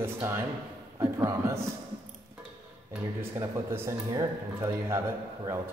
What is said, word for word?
this time, I promise. And you're just going to put this in here until you have it relatively